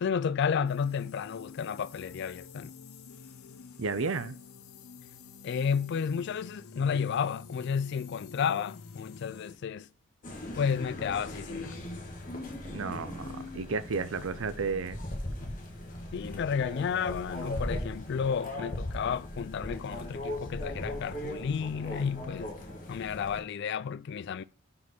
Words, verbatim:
Entonces nos tocaba levantarnos temprano, buscar una papelería abierta. ¿Y había? Eh, pues muchas veces no la llevaba, muchas veces sí encontraba, muchas veces pues me quedaba así sin nada. No, ¿y qué hacías? La profesora te... Sí, me regañaban, o por ejemplo me tocaba juntarme con otro equipo que trajera cartulina y pues no me agradaba la idea porque mis amigos